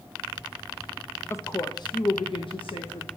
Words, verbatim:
Of course, you will begin to say